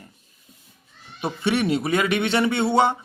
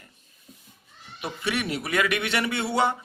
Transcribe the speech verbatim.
तो free nuclear division भी हुआ